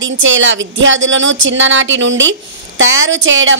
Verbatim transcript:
సాధించేలా విద్యార్థులను చిన్ననాటి నుండి తయారు చేయడం